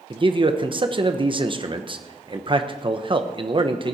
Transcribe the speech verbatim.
To give you a conception of these instruments and practical help in learning to